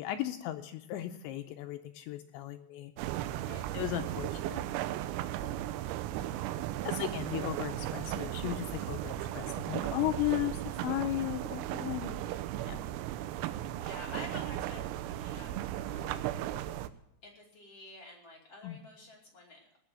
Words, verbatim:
I could just tell that she was very fake in everything she was telling me. It was unfortunate. It's like Andy overexpressive. She was just like overexpressive. Like, oh man, I'm so sorry. Yeah, I have learned empathy and like other emotions when